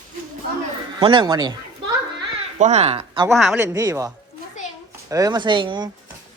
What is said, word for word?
มอหนึ่งวะนี่ปหาเอาปหามาเล่นที่บ่มาเซ็งเออมาเซ็ง